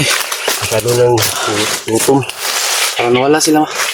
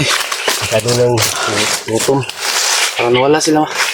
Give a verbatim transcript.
Masyado nang gutom. Parang nawala sila.